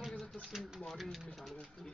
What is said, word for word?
gesagt, dass Sie morgen mich anrufen.